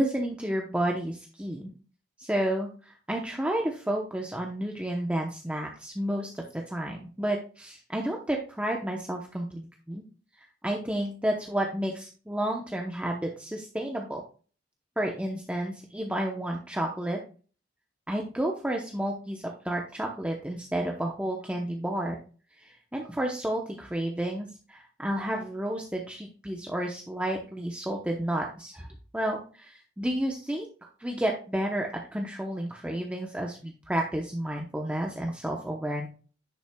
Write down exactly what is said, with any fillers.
Listening to your body is key. So I try to focus on nutrient dense snacks most of the time, but I don't deprive myself completely. I think that's what makes long term habits sustainable. For instance, if I want chocolate, I'd go for a small piece of dark chocolate instead of a whole candy bar. And for salty cravings, I'll have roasted chickpeas or slightly salted nuts. Well, do you think we get better at controlling cravings as we practice mindfulness and self awareness?